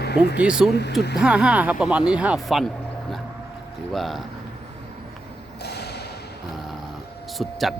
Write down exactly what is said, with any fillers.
วงกี ศูนย์จุดห้าห้า ครับประมาณนี้ห้าฟันนะถือว่าสุดจัด